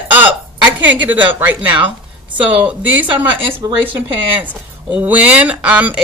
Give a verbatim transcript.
up. I can't get it up right now. So these are my inspiration pants. When I'm